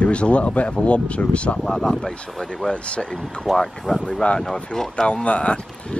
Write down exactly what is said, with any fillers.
It was a little bit of a lump, so it was sat like that basically, and it weren't sitting quite correctly. Right, now if you look down there,